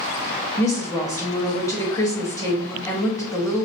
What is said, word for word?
Missus Ralston went over to the Christmas table and looked at the little